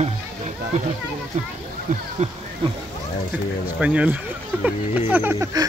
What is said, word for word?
Spanyol. Si